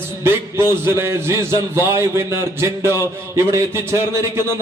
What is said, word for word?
Big ബോസിലെ season five winner Jinto ഇവിടെ എത്തിച്ചേർന്നിരിക്കുന്നു.